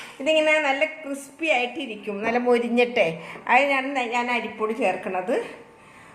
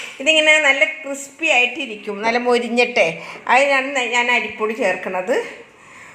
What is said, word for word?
ഇതിങ്ങനെ നല്ല ക്രിസ്പി ആയിട്ടിരിക്കും, നല്ല മൊരിഞ്ഞിട്ടേ. അതിനാണ് ഞാൻ അരിപ്പൊടി ചേർക്കുന്നത്.